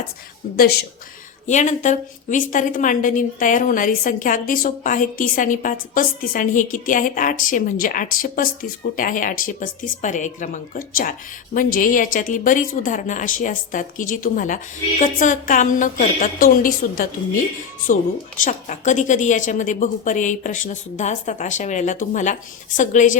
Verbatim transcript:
पाच दशक। यानंतर विस्तारित मांडणी तयार होणारी संख्या अगदी सोपा आहे, तीस आणि पाच पस्तीस, आणि हे किती आहेत आठशे, म्हणजे आठशे पस्तीस कुठे आहे, आठशे पस्तीस पर्याय क्रमांक चार। म्हणजे याच्यातली बरीच उदाहरणं अशी असतात की जी तुम्हाला कच्चं काम न करता तोंडी सुद्धा तुम्ही सोडू शकता। कधी कधी याच्यामध्ये बहुपर्यायी प्रश्न सुद्धा असतात, अशा वेळेला तुम्हाला सगळे जे